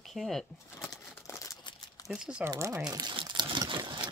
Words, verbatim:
kit. This is all right.